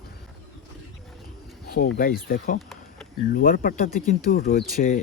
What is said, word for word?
ও guys দেখো lower পার্টটাতে কিন্তু রয়েছে